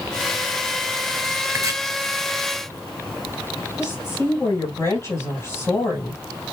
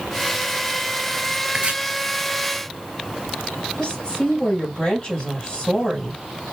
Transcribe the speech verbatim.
Just see where your branches are soaring.